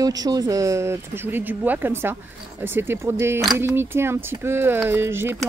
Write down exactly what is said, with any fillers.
Autre chose, euh, parce que je voulais du bois comme ça, euh, c'était pour dé délimiter un petit peu, euh, j'ai planté